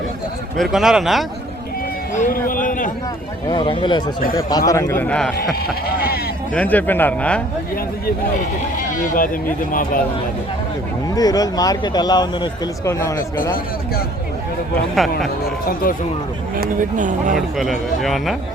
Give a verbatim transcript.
మీరు కొన్నారన్నా? రంగులు వేసేస్తుంటే పాత రంగులేనా? ఏం చెప్పినారనా? ఉంది ఈరోజు మార్కెట్ ఎలా ఉందో తెలుసుకుందాం అనేసి కదా. సంతోషం ఏమన్నా